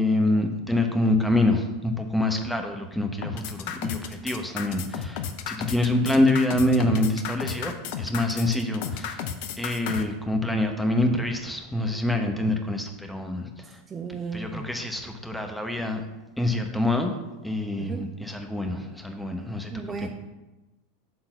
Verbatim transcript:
eh, tener como un camino un poco más claro de lo que uno quiere a futuro y objetivos también. Si tú tienes un plan de vida medianamente establecido, es más sencillo eh, como planear también imprevistos. No sé si me haga entender con esto, pero, sí. pero yo creo que sí estructurar la vida en cierto modo eh, uh-huh. es algo bueno, es algo bueno. No sé tú qué opinas.